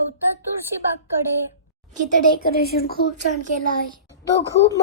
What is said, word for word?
उत्तर तुळशीबागकडे. तिथे डेकोरेशन खूप छान केलं आहे. तो खूप